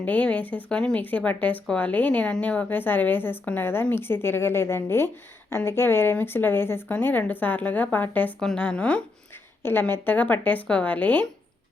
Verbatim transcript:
అండి వేసేసుకొని మిక్సీ పట్టేసుకోవాలి. నేను అన్నీ ఒకేసారి వేసేసుకున్నా కదా, మిక్సీ తిరగలేదండి, అందుకే వేరే మిక్సీలో వేసేసుకొని రెండు సార్లుగా పట్టేసుకున్నాను. ఇలా మెత్తగా పట్టేసుకోవాలి.